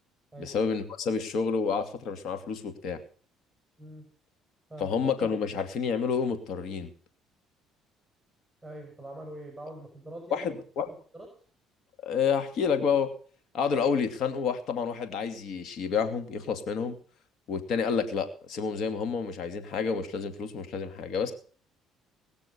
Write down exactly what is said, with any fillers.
طيب بسبب ان هو ساب الشغل وقعد فتره مش معاه فلوس وبتاع. امم فاهمك. فهم كانوا مش عارفين يعملوا ايه، مضطرين. ايوه، طب عملوا ايه؟ باعوا المخدرات يعني واحد ولا وا- المخدرات؟ آه، احكي لك بقى. قعدوا الاول يتخانقوا، واحد طبعا واحد عايز يش- يبيعهم يخلص منهم، والتاني قال لك لا، سيبهم زي ما هم ومش عايزين حاجه ومش لازم فلوس ومش لازم حاجه بس.